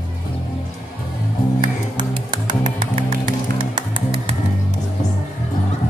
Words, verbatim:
(no speech)